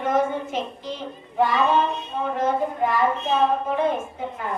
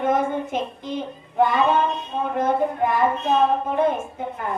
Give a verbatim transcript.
రోజు చెక్కి వారం మూడు రోజులు రాగి జావ కూడా ఇస్తున్నారు.